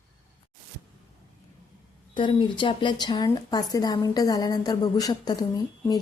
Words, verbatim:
तर मिरच्या आपल्या छान पाच ते दहा मिनटं झाल्यानंतर बघू शकता तुम्ही मिर